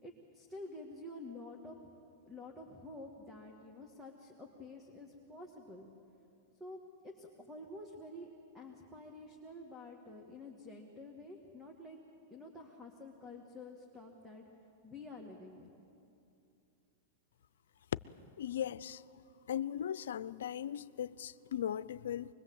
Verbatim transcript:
it still gives you a lot of lot of hope that you know such a pace is possible. So it's almost very aspirational, but uh, in a gentle way, not like you know the hustle culture stuff that we are living in. Yes, and you know, sometimes it's not even